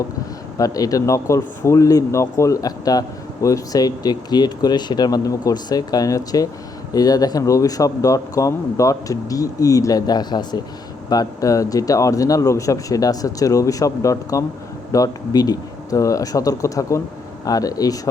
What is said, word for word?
But এটা নকল, fully নকল একটা ওয়েবসাইট ক্রিয়েট করে সেটার মাধ্যমে করছে। কারণ হচ্ছে এই যা দেখেন রবিশপ ডট কম ডট ডিই দেখা আছে, বাট যেটা অরিজিনাল রবিশপ সেটা আছে হচ্ছে রবিশপ ডট কম ডট বিডি। তো সতর্ক থাকুন। আর এই